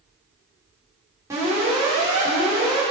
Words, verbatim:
(no speech)